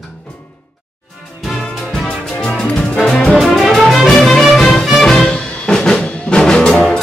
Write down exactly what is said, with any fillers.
(no speech)